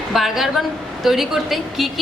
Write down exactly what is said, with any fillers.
burger বান তৈরি করতে কি কি